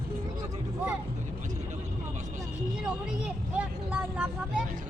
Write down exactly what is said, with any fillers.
নীলের ওপরে গিয়ে লাভ হবে।